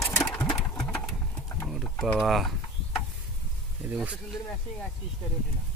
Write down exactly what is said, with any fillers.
ওরে বাবা, এটা